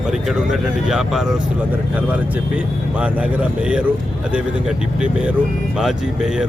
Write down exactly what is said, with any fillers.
మరి ఇక్కడ ఉన్నటువంటి వ్యాపారస్తులందరూ కలవాలని చెప్పి మా నగర మేయరు, అదేవిధంగా డిప్యూటీ మేయరు, మాజీ మేయర్